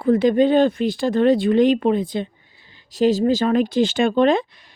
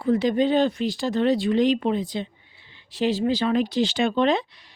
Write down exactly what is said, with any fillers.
খুলতে পেরে ফ্রিজটা ধরে ঝুলেই পড়েছে। শেষমেশ অনেক চেষ্টা করে